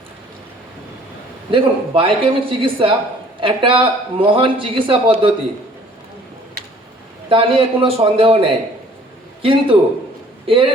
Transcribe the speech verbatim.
দেখুন, বায়োকেমিক চিকিৎসা একটা মহান চিকিৎসা পদ্ধতি, তা নিয়ে কোনো সন্দেহ নেই, কিন্তু এর